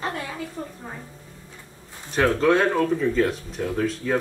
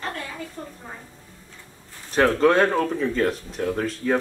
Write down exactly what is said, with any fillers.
Okay, I need to close mine. Mateo, go ahead and open your gifts, Mateo. There's you have